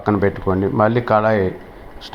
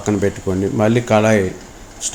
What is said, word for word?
పక్కన పెట్టుకోండి. మళ్ళీ కళాయి